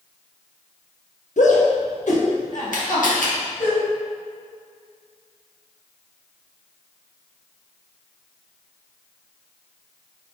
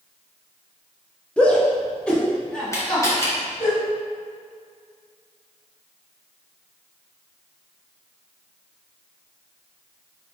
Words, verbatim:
(no speech)